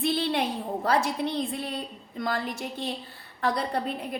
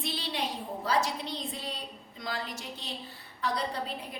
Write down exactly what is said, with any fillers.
easily नहीं होगा, जितनी इजीली मान लीजिए कि अगर कभी